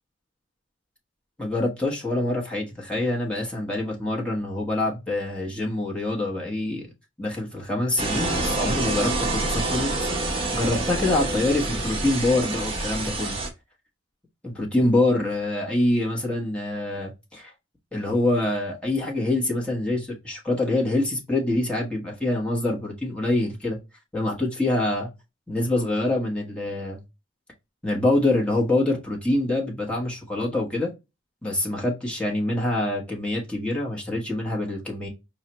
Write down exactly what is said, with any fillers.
ما جربتش ولا مرة في حياتي. تخيل انا بقى مثلا بقالي بتمرن هو بلعب آه، جيم ورياضة بقالي داخل في الخمس سنين، بس عمري ما جربت اخد سبلمنت. جربتها كده على الطياري في البروتين بار بقى والكلام ده كله. البروتين بار آه، اي مثلا آه، اللي هو اي حاجة هيلسي مثلا زي الس- الشوكولاتة اللي هي الهيلسي سبريد دي، ساعات بيبقى فيها مصدر بروتين قليل كده، بيبقى محطوط فيها نسبة صغيرة من ال من الباودر اللي هو باودر بروتين ده، بيبقى طعم الشوكولاتة وكده. بس ما خدتش يعني منها كميات كبيرة، ما اشتريتش منها بالكمية.